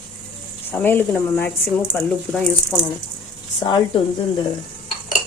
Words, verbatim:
சமையலுக்கு நம்ம மேக்ஸிமம் கல் உப்பு தான் யூஸ் பண்ணணும். சால்ட் வந்து இந்த